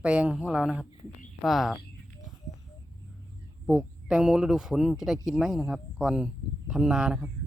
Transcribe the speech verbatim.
แปลงของเรานะครับว่าปลูกแตงโมฤดูฝนจะได้กินไหมนะครับก่อนทำนานะครับ